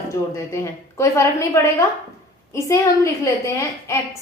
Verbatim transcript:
जोड़ देते हैं, कोई फर्क नहीं पड़ेगा। इसे हम लिख लेते हैं x